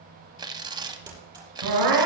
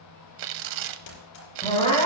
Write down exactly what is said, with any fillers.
(no speech)